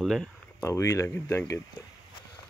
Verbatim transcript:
طويلة جدا جدا.